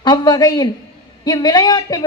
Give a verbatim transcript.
அவ்வகையில் இவ்விளையாட்டு